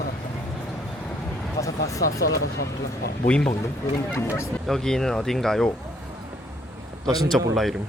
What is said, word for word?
바삭바삭 썰어서 모임 방금? 이런 느낌이었어. 여기는 어딘가요? 너 진짜 몰라 이름.